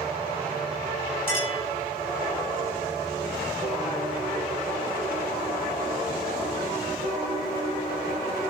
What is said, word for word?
(no speech)